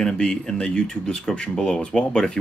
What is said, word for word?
going to be in the YouTube description below as well. But if you